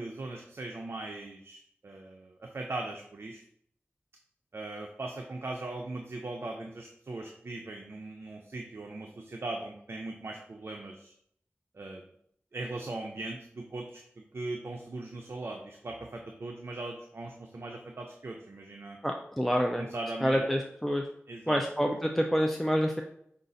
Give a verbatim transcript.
zonas que sejam mais uh, afetadas por isto. Uh, passa com que haja alguma desigualdade entre as pessoas que vivem num, num sítio ou numa sociedade onde têm muito mais problemas uh, em relação ao ambiente do que outros que, que estão seguros no seu lado. Isto claro que afeta todos, mas há, outros, há uns que vão ser mais afetados que outros. Imagina Ah, claro, né? Se calhar até as pessoas mais pobres até podem ser mais afetadas.